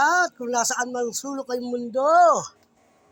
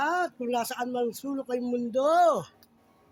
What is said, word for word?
At kung nasaan man sulok ay mundo,